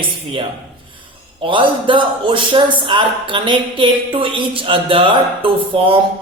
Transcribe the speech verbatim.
hemisphere. All the oceans are connected to each other to form